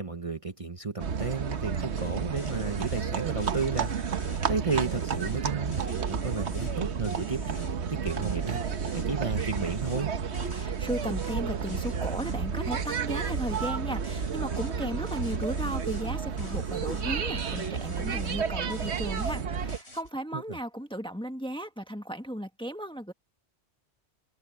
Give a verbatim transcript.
mọi người kể chuyện sưu tầm tem, tiền xu cổ để mà giữ tài sản và đầu tư nè. Thế thì thật sự mấy cái món này có làm giá tốt hơn của tiết tiết kiệm không vậy ta? Cái chỉ là tiền miệng thôi. Sưu tầm tem và tiền xu cổ thì bạn có thể tăng giá theo thời gian nha, nhưng mà cũng kèm rất là nhiều rủi ro vì giá sẽ phụ thuộc vào độ hiếm nè, tình trạng cũng như nhu cầu của thị trường ha. Không phải món nào cũng tự động lên giá và thanh khoản thường là kém hơn là gửi